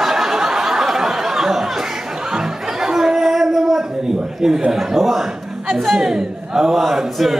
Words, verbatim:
Anyway, here we go. A one, a two, a one, two.